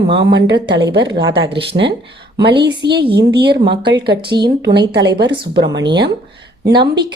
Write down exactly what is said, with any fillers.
மாமன்ற தலைவர் ராதாகிருஷ்ணன், மலேசிய இந்தியர் மக்கள் கட்சியின் துணைத் தலைவர் சுப்பிரமணியம், நம்பிக்கை